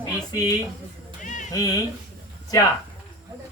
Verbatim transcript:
B C 你驾